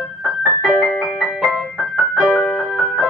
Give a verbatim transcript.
(no speech)